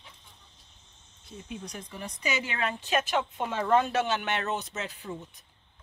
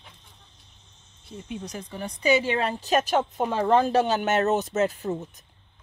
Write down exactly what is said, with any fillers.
Okay, people, so it's gonna stay there and catch up for my rundown and my roast bread fruit.